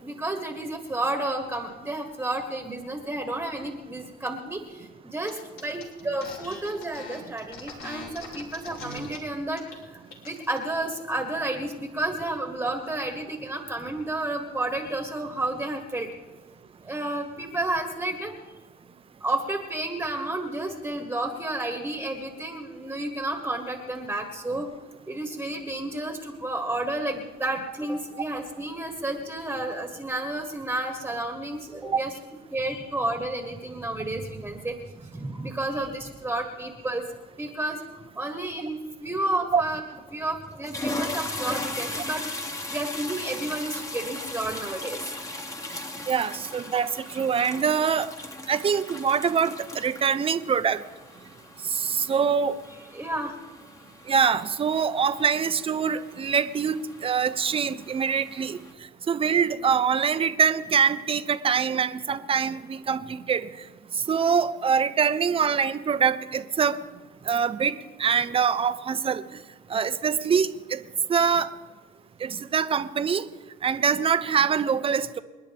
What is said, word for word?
because that is a fraud or com- they have fraud their business, they don't have any this company, just by uh, photos they are just starting it, and some people have commented on that with others other IDs, because they have blocked their ID they cannot comment the product also how they have felt. Uh, people has like after paying the amount just they block your ID everything, no you cannot contact them back. So it is very dangerous to uh, order like that things. We have seen as such a, a scenarios in our surroundings, we are scared to order anything nowadays we can say, because of this fraud peoples, because only in few of our few of the people are fraud we can say, but we are thinking everyone is getting fraud nowadays. Yeah, so that's true. And uh, I think what about returning product? So Yeah. yeah, so offline store let you uh, exchange immediately. So will uh, online return can take a time and sometime be completed. So uh, returning online product it's a, uh bit and uh, of hustle, uh, especially it's the it's the company and does not have a local store.